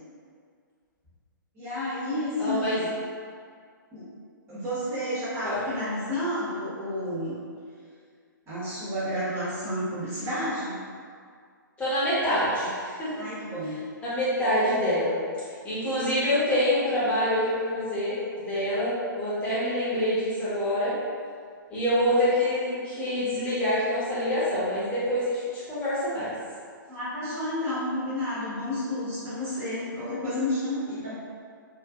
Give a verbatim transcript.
E aí, Hã, assim, mas você já estava pode finalizando o a sua graduação em publicidade? tô na metade, Ai, que bom. na metade dela. Inclusive eu tenho um trabalho aqui para fazer dela, vou até me lembrei disso agora, e eu vou ter que que desligar aqui nossa ligação, mas depois a gente conversa mais. Ah, tá joia então, combinado. Bons estudos para você. Qualquer coisa me chama aqui, tá